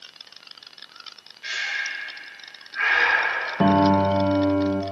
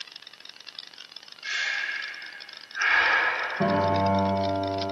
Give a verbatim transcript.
(no speech)